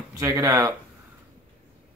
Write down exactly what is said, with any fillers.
Check it out.